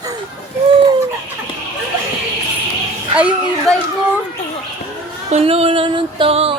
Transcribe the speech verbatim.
Ay, yung e-bike ko. Wala, wala ng tao.